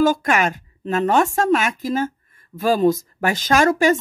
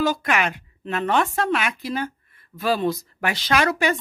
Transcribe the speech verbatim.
colocar na nossa máquina, vamos baixar o pezinho.